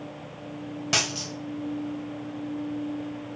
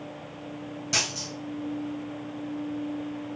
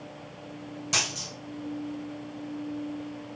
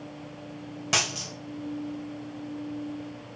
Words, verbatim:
(no speech)